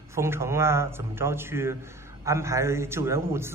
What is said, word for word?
封城啊，怎么着去安排救援物资。